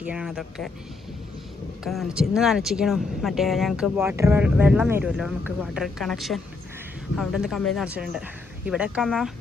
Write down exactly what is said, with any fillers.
ഇരിക്കണം അതൊക്കെ ഒക്കെ നനച്ച് ഇന്ന് നനച്ചിക്കണം. മറ്റേ ഞങ്ങൾക്ക് വാട്ടർ വെള്ളം വരുമല്ലോ, നമുക്ക് വാട്ടർ കണക്ഷൻ അവിടെ നിന്ന് കംപ്ലൈൻറ്റ് നിറച്ചിട്ടുണ്ട്. ഇവിടെ ഒക്കെ അമ്മ